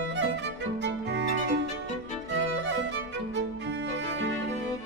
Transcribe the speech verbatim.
(no speech)